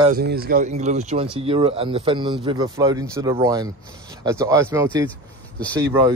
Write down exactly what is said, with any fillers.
thousand years ago, England was joined to Europe and the Fenland River flowed into the Rhine. As the ice melted, the sea rose.